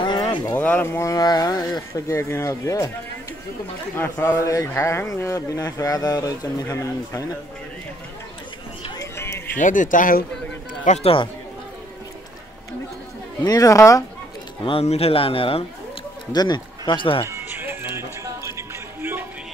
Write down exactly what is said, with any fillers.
भोगाएर मगायो यस्तो के किन दियो सबैले खाएन यो बिना स्वाद रहेछ मिठो मिठो छैन यदि चाह्यो कस्तो हो मिठो हो म मिठै लाने र हुन्छ नि कस्तो हो